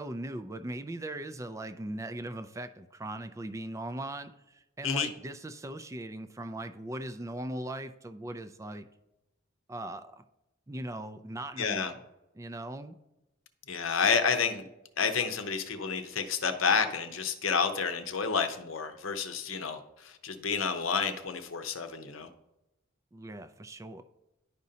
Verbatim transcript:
so new, but maybe there is a like negative effect of chronically being online and mm-hmm. like disassociating from like what is normal life to what is like, uh, you know, not normal, yeah. you know? Yeah, I, I think I think some of these people need to take a step back and just get out there and enjoy life more versus, you know, just being online twenty-four seven, you know? Yeah, for sure.